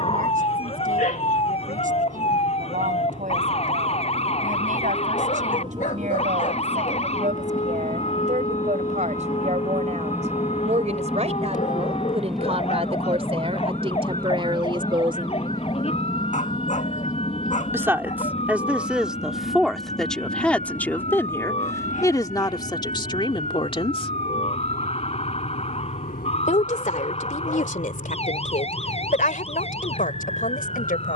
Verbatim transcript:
March sixteenth date, we have reached the evening of a long and toilsome day. We have made our first change with Mirabeau, second with Robespierre, third with Bonaparte. We are worn out. Morgan is right, Admiral, put in Conrad the Corsair, acting temporarily as bosun. Besides, as this is the fourth that you have had since you have been here, it is not of such extreme importance. Beau desired to be mutinous, Captain Kidd, but I have not embarked upon this enterprise.